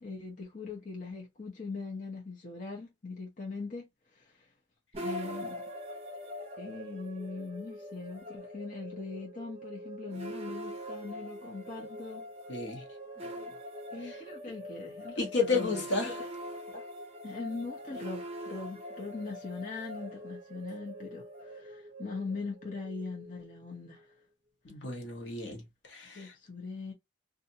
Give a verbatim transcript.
Eh, te juro que las escucho y me dan ganas de llorar directamente. Eh, eh, no sé, otro género, el reggaetón, por ejemplo, no me gusta, no lo comparto. Sí. Eh, creo que hay que... ¿Y qué te gusta? Eh, me gusta el rock, rock, rock nacional, internacional, pero más o menos por ahí anda la onda. Bueno, bien. Sobre